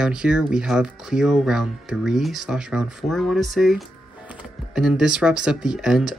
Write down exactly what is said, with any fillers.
Down here, we have Clio round three slash round four, I want to say. And then this wraps up the end